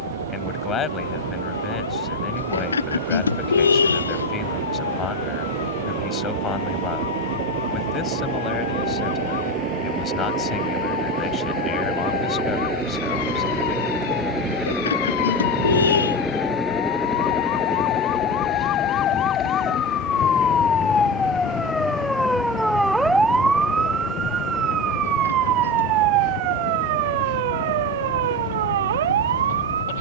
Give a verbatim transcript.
and would gladly have been revenged in any way for the gratification of their feelings upon her whom he so fondly loved. With this similarity of sentiment, it was not singular that they should ere long discover themselves